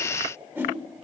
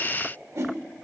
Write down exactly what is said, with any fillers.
(no speech)